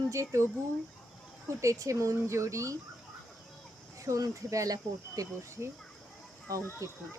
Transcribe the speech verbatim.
যে তবু ফুটেছে মঞ্জরি সন্ধেবেলা পড়তে বসে অঙ্কে ফুল।